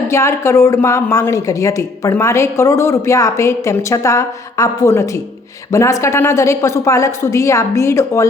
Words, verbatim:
અગિયાર કરોડમાં માંગણી કરી હતી, પણ મારે કરોડો રૂપિયા આપે તેમ છતાં આપવો નથી. બનાસકાંઠાના દરેક પશુપાલક સુધી આ બીડ ઓલ